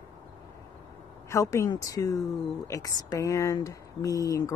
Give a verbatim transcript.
helping to expand me and grow